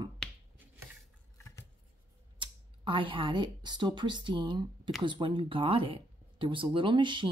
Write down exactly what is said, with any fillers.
I had it still pristine because when you got it, there was a little machine